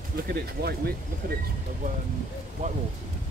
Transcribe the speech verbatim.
Look at its white, look at its um, white wall.